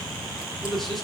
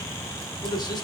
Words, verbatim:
Well, this is